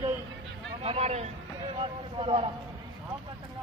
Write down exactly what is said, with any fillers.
हमारे द्वारा